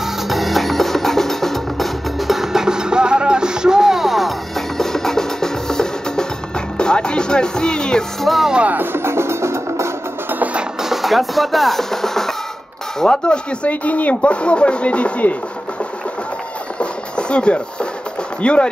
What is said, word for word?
Хорошо! Отлично, синий, Слава! Господа, ладошки соединим, похлопаем для детей. Супер! Юра,